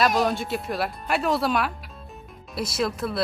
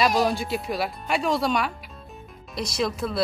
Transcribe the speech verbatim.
Baloncuk yapıyorlar. Hadi o zaman. Işıltılı.